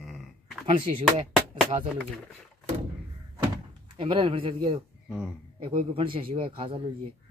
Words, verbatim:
फंसी शुए खाजा लो जी एमरन फंसी दिए तो ए कोई को फंसी शुए खाजा लो जी